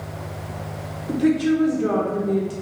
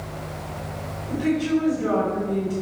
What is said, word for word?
The picture was drawn from the